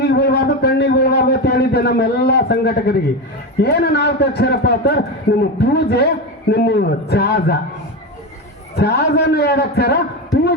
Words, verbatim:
ಬೀಳ್ಬಾರ್ದು, ಕಣ್ಣಿಗೆ ಬೀಳ್ಬಾರ್ದು ಅಂತ ಹೇಳಿದ್ದೆ ನಮ್ಮೆಲ್ಲ ಸಂಘಟಕರಿಗೆ. ಏನು ನಾಲ್ಕು ಅಕ್ಷರಪ್ಪ ಅಂತ, ನಿಮ್ಮ ಪೂಜೆ, ನಿಮ್ಮ ಚಾಜ. ಚಾಜನ ಎರಡು ಅಕ್ಷರ, ಪೂಜೆ